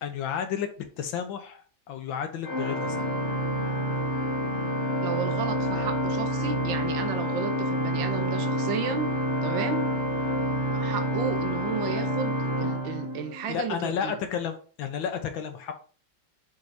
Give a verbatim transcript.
أن يعادلك بالتسامح أو يعادلك بغير تسامح. لو الغلط في حقه شخصي، يعني أنا لو غلطت في البني آدم ده شخصيًا، تمام، حقه إن هو ياخد ال ال الحاجة اللي لأ، أنا لا ترضيه. أتكلم أنا لا أتكلم حق